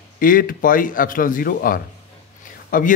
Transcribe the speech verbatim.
Eight pi epsilon zero are. अब ये